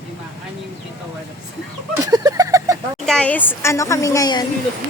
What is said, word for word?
Lima, anim, pito, wala. Guys, ano kami ngayon?